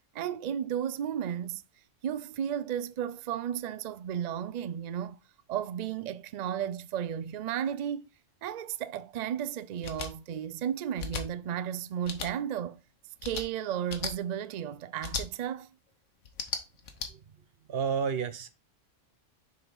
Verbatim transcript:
And in those moments, you feel this profound sense of belonging, you know, of being acknowledged for your humanity. And it's the authenticity of the sentiment, you know, that matters more than the scale or visibility of the act itself. Uh, yes,